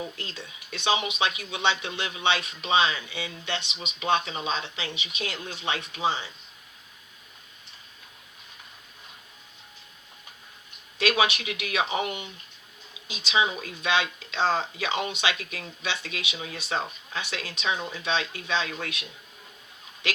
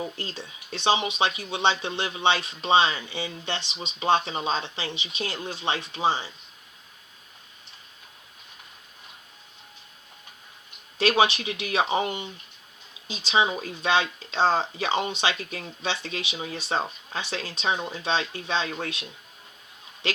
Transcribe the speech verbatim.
either. It's almost like you would like to live life blind, and that's what's blocking a lot of things. You can't live life blind. They want you to do your own eternal evalu uh, your own psychic investigation on yourself. I say internal evalu evaluation.